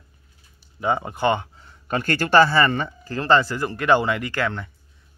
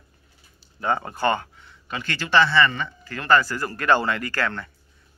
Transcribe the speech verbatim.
Đó, bằng khò. Còn khi chúng ta hàn á, thì chúng ta sử dụng cái đầu này đi kèm này.